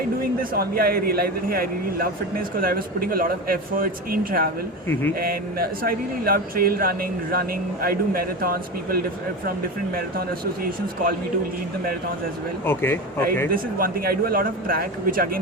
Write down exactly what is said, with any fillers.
Doing this only, I realized that hey, I really love fitness because I was putting a lot of efforts in travel, mm-hmm. and uh, so I really love trail running, running. I do marathons. People diff- from different marathon associations call me to lead the marathons as well. Okay, okay. Right? This is one thing. I do a lot of track, which again